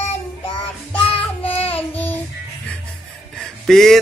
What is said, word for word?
Pin